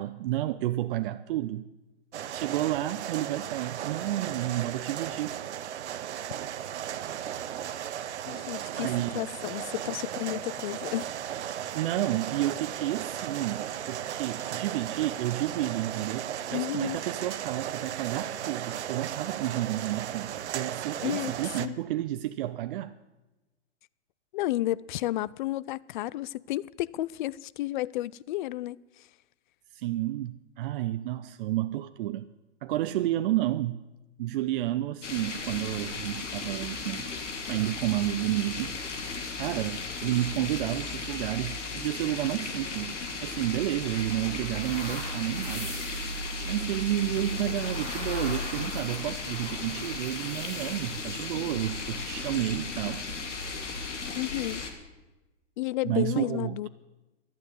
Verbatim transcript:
Não, eu vou pagar tudo. Chegou lá, ele vai falar, hum, bora dividir. Que Aí, situação, você passou por muita coisa. não, e eu fiquei assim, porque dividir, eu divido, entendeu? Mas como é que a pessoa fala que vai pagar tudo? Eu já tava com dinheiro na minha conta. Eu aceitei simplesmente porque ele disse que ia pagar. Não, ainda chamar pra um lugar caro, você tem que ter confiança de que vai ter o dinheiro, né? Sim. Ai, nossa, uma tortura. Agora, Juliano não. Juliano, assim, quando a gente tava assim, saindo com uma amiga mesmo, cara, ele me convidava para os lugares, podia ser o lugar mais simples. Assim, beleza, ele não é obrigado a não dançar nem nada. Mas ele eu pagava, de boa, eu perguntava, eu posso dividir contigo? Ele, não, não, tá de boa, eu eu te chamei e tal. Uhum. E ele é bem Mas mais o, maduro.